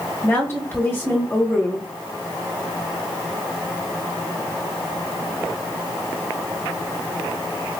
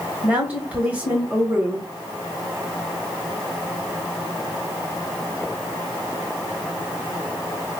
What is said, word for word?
Mounted Policeman Oru.